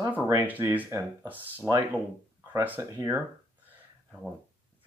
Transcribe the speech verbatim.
I've arranged these in a slight little crescent here. I want